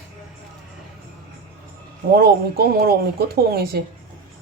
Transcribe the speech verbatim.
मोरग निको मोरग निको थोंगिसे